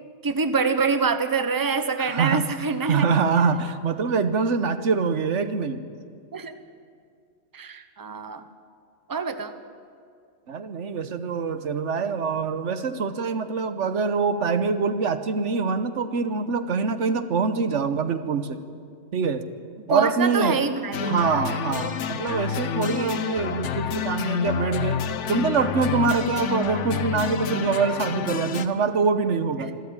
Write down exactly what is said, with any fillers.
कितनी बड़ी बड़ी बातें कर रहे हैं, ऐसा करना है वैसा करना है। हाँ, मतलब एकदम से मैच्योर हो गए है कि नहीं। हाँ, और बताओ। अरे नहीं, वैसे तो चल रहा है। और वैसे सोचा है मतलब अगर वो प्राइमरी गोल भी अचीव नहीं हुआ ना तो फिर मतलब कहीं ना कहीं तो पहुंच ही जाऊंगा बिल्कुल से। ठीक है। और पहुंचना अपनी, तो है ही प्राइमरी हाँ में। हाँ, मतलब ऐसे थोड़ी है हमें कुछ कुछ भी काम नहीं किया बैठ गए। तुम तो लड़के हो, तुम्हारे क्या, तो अगर कुछ भी ना आगे तो फिर दोबारा शादी करवा देंगे, हमारा तो वो भी नहीं होगा।